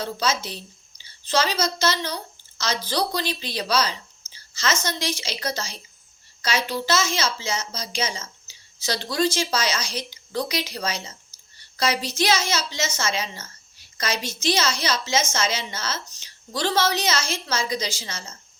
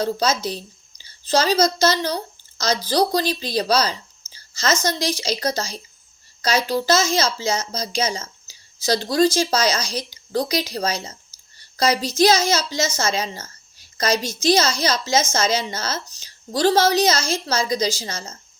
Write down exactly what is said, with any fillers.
रूपात देईन. स्वामी भक्तांनो, आज जो कोणी प्रिय बाळ हा संदेश ऐकत आहे, काय तोटा आहे आपल्या भाग्याला. सद्गुरूचे पाय आहेत डोके ठेवायला. काय भीती आहे आपल्या साऱ्यांना, काय भीती आहे आपल्या साऱ्यांना. गुरुमाऊली आहेत मार्गदर्शनाला.